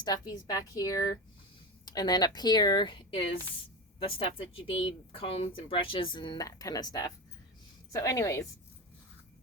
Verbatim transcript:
stuffies back here. And then up here is the stuff that you need, combs and brushes and that kind of stuff. So anyways,